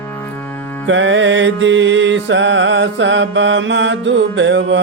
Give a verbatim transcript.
कै दिशा सब मधु